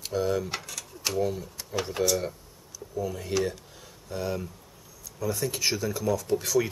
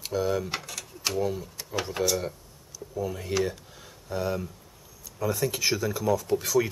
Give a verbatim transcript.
um, the one over there, one here, um, and I think it should then come off. But before you